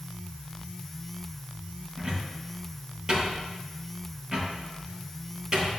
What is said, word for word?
(no speech)